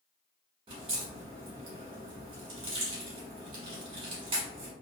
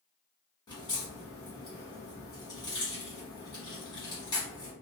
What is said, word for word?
(no speech)